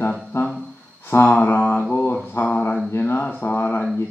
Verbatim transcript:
නැත්තම් සාරාගෝ සාරංජනා සාරංජිත